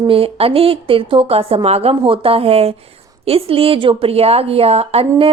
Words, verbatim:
में अनेक तीर्थों का समागम होता है, इसलिए जो प्रयाग या अन्य